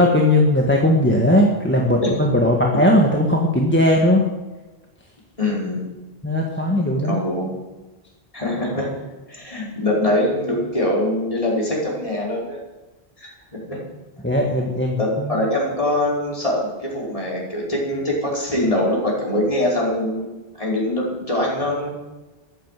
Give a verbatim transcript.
Coi như người ta cũng dễ làm bộ bộ đội bằng áo, người ta cũng không có kiểm tra nữa. Ừ. Nó thoáng cái vụ đó. Ồ. Đợt đấy đúng kiểu như là bị sách trong nhà luôn. Dạ, em em Đợt ở đấy em có sợ cái vụ mà kiểu check check vaccine đầu lúc mà kiểu mới nghe xong anh đến cho anh nó